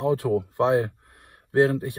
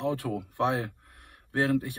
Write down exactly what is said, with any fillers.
Auto, weil während ich